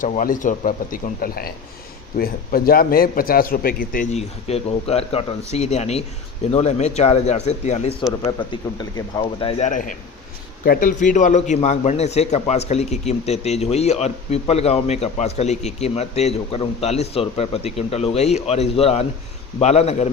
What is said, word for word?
चौवालीस सौ रुपये प्रति कुंटल है। तो पंजाब में पचास रुपये की तेज़ी के होकर कॉटन सीड यानी बिनोले में चार हज़ार से बयालीस सौ रुपये प्रति कुंटल के भाव बताए जा रहे हैं। कैटल फीड वालों की मांग बढ़ने से कपास खली की कीमतें तेज हुई और पीपल गांव में कपास खली की कीमत तेज होकर उनतालीस सौ रुपये प्रति क्विंटल हो गई और इस दौरान बालानगर